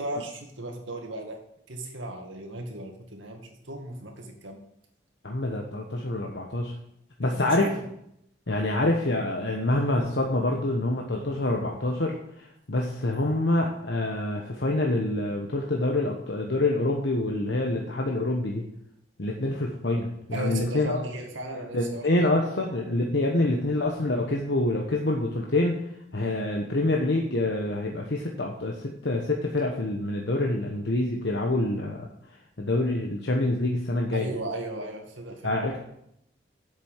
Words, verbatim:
شفت بقى في الدوري بقى ده كسر على يونايتد ولا توتنهام، شفتهم في المركز الكام؟ يا عم ده تلتاشر ولا اربعتاشر، بس عارف يعني عارف يعني مهما الصدمة برضو ان هم تلتاشر اربعتاشر، بس هم آه، في فاينل ال- بطولة الدوري الأبط- الدوري الأوروبي واللي هي الاتحاد الأوروبي دي، الاتنين في الفاينل يعني ايوه تصدق الاتنين. فعلا، هي فعلا انا لسه واخد الاثنين بالي. اصلا الاثنين يا ابني الاثنين اللي اصلا لو كسبوا لو كسبوا البطولتين، ه- البريمير ليج آه، هيبقى فيه ست أبط- ست ست فرق في ال- من الدوري الانجليزي بيلعبوا ال- الدوري الشامبيونز ليج السنه الجايه. ايوه ايوه ايوه تصدق فعلا. عارف